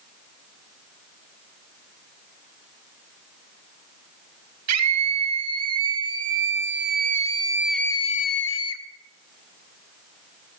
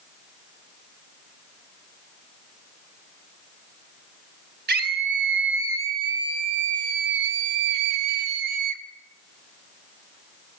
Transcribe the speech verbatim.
(no speech)